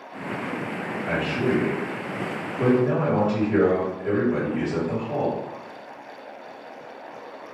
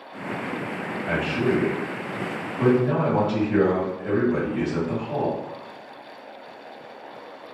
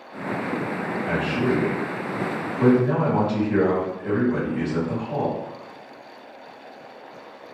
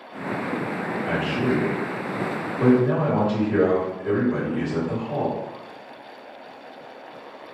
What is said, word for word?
Actually, but now I want to hear how everybody is at the hall.